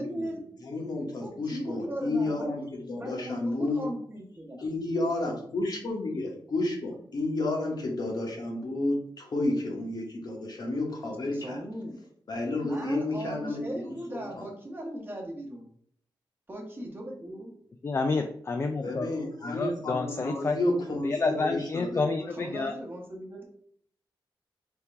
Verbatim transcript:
علی ممتاز گوش کن، این یارم که داداشم بود، این یارم گوش کن دیگه، گوش کن، این یارم که داداشم بود، تویی که اون یکی داداشمی رو کاور کرد و الا روز یک میکردم بیرون سلطان. با کی منو میکردی بیرون؟ با کی؟ تو بگو. این امیر امیر ممتاز ببین امیر دان سعید فکر یه لحظه امیر این تامی اینو بگم